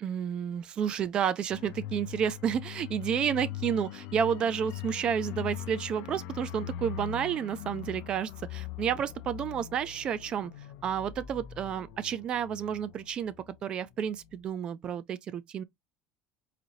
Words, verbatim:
М, слушай, да, ты щас мне такие интересные идеи накинул. Я вот даже вот смущаюсь задавать следующий вопрос, потому что он такой банальный, на самом деле, кажется. Но я просто подумала, знаешь, еще о чём? А, вот это вот, а, очередная, возможно, причина, по которой я, в принципе, думаю про вот эти рутин